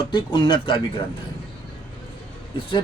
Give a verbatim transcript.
भौतिक उन्नत का भी ग्रंथ है। इससे